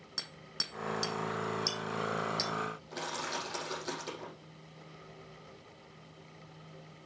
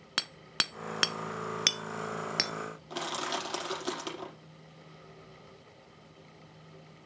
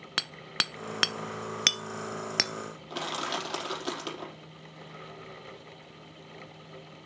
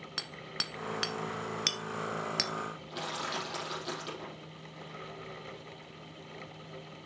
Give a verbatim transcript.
(no speech)